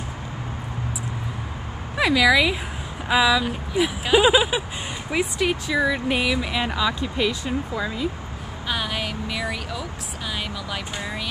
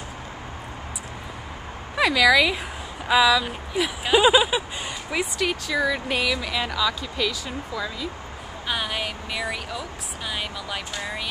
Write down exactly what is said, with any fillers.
Hi, Mary. Um, please state your name and occupation for me. I'm Mary Oakes. I'm a librarian.